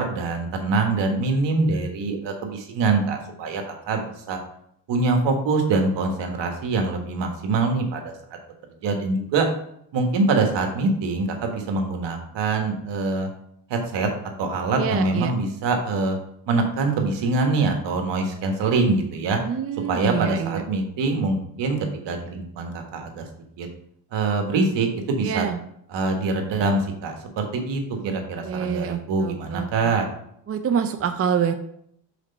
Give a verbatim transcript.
dan tenang dan minim dari, eee, kebisingan Kak, supaya Kakak bisa punya fokus dan konsentrasi yang lebih maksimal nih pada saat bekerja dan juga mungkin pada saat meeting Kakak bisa menggunakan, eee, headset atau alat yang Iya iya. memang bisa, eee, menekan kebisingan nih atau noise cancelling gitu ya. Mmm, Supaya iya pada iya. saat meeting mungkin ketika di lingkungan Kakak agak sedikit, eee, berisik itu bisa, Iya. eee, diredam sih Kak, seperti itu kira-kira saran Oke, oke dariku, oke gimana oke. Kak? Wah itu masuk akal deh.